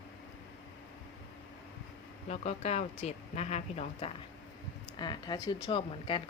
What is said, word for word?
แล้วก็เก้าเจ็ดนะคะพี่น้องจ๋าอ่าถ้าชื่นชอบเหมือนกัน